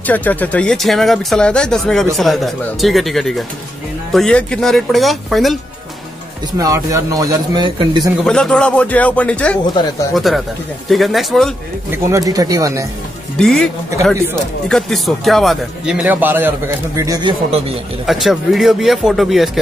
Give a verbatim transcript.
अच्छा अच्छा अच्छा ये छह मेगा पिक्सल आया था, दस मेगा पिक्सल आया था। ठीक है ठीक है ठीक है। तो ये कितना रेट पड़ेगा फाइनल? इसमें आठ हजार नौ हजार इसमें कंडीशन का मतलब थोड़ा बहुत जो है ऊपर नीचे होता रहता है होता रहता है ठीक है ठीक है। नेक्स्ट मॉडल निकॉन का डी थर्टी वन है, डी इकतीस सौ। क्या बात है, ये मिलेगा बारह हजार रूपए का। इसमें वीडियो भी है फोटो भी है। अच्छा वीडियो भी है फोटो भी है इसके